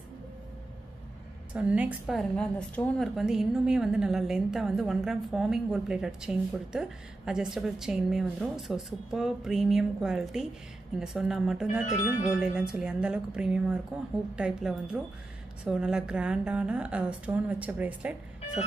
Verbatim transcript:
So next பாருங்கள், அந்த stone work வந்து இன்னுமே வந்து நல்லா லென்த்தாக வந்து one gram farming gold plated chain கொடுத்து அட்ஜஸ்டபிள் செயின்மே வந்துடும். So super premium quality. நீங்கள் சொன்னால் மட்டும்தான் தெரியும் கோல்டு இல்லைன்னு சொல்லி, அந்தளவுக்கு ப்ரீமியமாக இருக்கும். ஹூக் டைப்பில் வந்துடும். ஸோ நல்லா கிராண்டான ஸ்டோன் வச்ச ப்ரேஸ்லெட். ஸோ